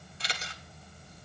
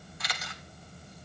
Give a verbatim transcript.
(no speech)